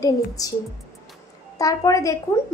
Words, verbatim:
কেটে নিচ্ছি। তারপরে দেখুন